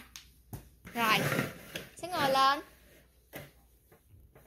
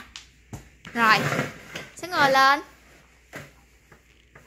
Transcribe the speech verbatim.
Rồi, sẽ ngồi lên.